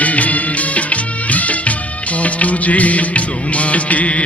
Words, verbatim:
কত যে তোমাকে